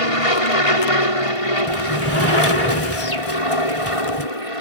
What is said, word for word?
(no speech)